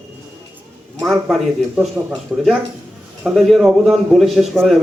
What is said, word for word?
Mark বাড়িয়ে দিয়ে প্রশ্ন ফাঁস করে। যাক, খালেদা জিয়ার অবদান বলে শেষ করা যাবে।